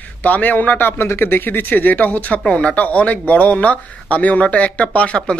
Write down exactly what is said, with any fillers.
তো আমি ওনাটা আপনাদেরকে দেখিয়ে দিচ্ছি যে এটা হচ্ছে আপনার ওনাটা অনেক বড় ওনা। আমি ওনাটা একটা পাশ আপনাদের